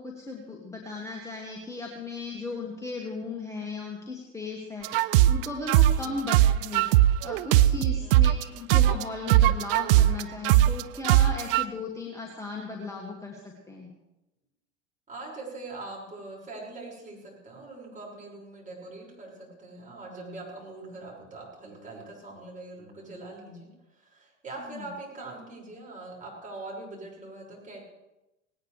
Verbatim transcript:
कुछ ब बताना चाहें कि अपने जो उनके रूम हैं या उनकी स्पेस है, उनको अगर वो कम बदलें और उस चीज़ में उनके माहौल में बदलाव करना चाहें, तो क्या ऐसे दो तीन आसान बदलाव वो कर सकते हैं? हाँ, जैसे आप फेरी लाइट्स ले सकते हैं और उनको अपने रूम में डेकोरेट कर सकते हैं और जब भी आपका मूड खराब हो तो आप हल्का-हल्का सॉन्ग लगाइए और उनको जला लीजिए। या फिर आप हुँ। एक काम कीजिए, अ, आपका और भी बजट लो है तो कैंडल